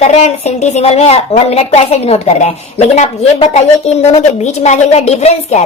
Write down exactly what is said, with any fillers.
कर रहे हैं, सेंटीसिमल में वन मिनट को ऐसे डिनोट कर रहे हैं। लेकिन आप ये बताइए कि इन दोनों के बीच में आखिर का डिफरेंस क्या है।